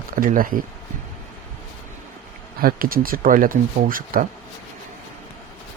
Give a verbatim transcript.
आलेला आहे. हा किचनचा टॉयलेट तुम्ही पाहू शकता.